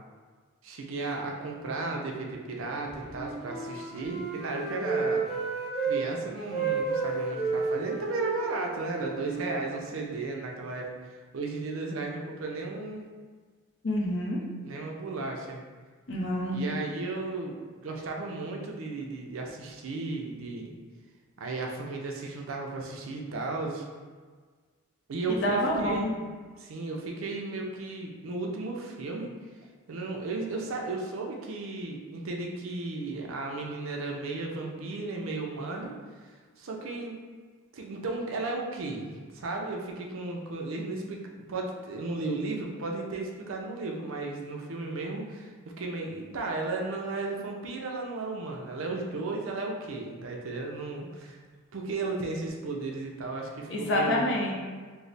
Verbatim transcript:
cheguei a, a comprar um D V D pirata e tal, pra assistir, e na época era criança, não, não sabia muito o que fazer, também era barato, né? Era dois reais um C D naquela época. Hoje em dia dois reais não compra nem, um, Uhum. nem uma bolacha. E Não. aí eu gostava muito de, de, de assistir, de... aí a família se juntava pra assistir e tal. E eu E dava bom. fiquei, sim, eu fiquei meio que no último filme. Eu, não, eu, eu, sa- eu soube que, entendi que a menina era meio vampira e meio humana. Só que, fi- então ela é o quê? Sabe? Eu fiquei com, com ele não explica, pode, eu não li o livro, pode ter explicado no livro, mas no filme mesmo eu fiquei meio, tá, ela não é vampira, ela não é humana, ela é os dois, ela é o quê? Tá entendendo? Não, porque ela tem esses poderes e tal, acho que ficou meio. Exatamente.